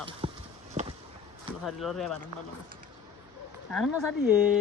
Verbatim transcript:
Los hari lo rebanan dulu. Ano sa di